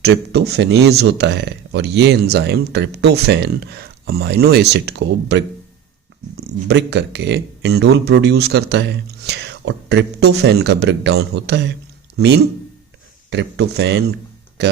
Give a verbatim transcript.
ट्रिप्टोफेनेज होता है और ये एंजाइम ट्रिप्टोफैन अमाइनो एसिड को ब्रेक ब्रेक करके इंडोल प्रोड्यूस करता है और ट्रिप्टोफैन का ब्रेकडाउन होता है। Mean tryptophan